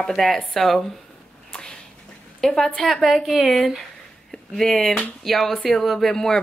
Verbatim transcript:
of that. So if I tap back in, then y'all will see a little bit more